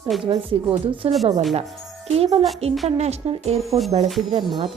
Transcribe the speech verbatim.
ಪ್ರಜ್ವಲ್ ಸಿಗೋದು ಸುಲಭವಲ್ಲ. ಕೇವಲ ಇಂಟರ್ನ್ಯಾಷನಲ್ ಏರ್ಪೋರ್ಟ್ ಬಳಸಿದರೆ ಮಾತ್ರ